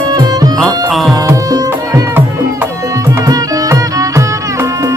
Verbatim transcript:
Uh-oh.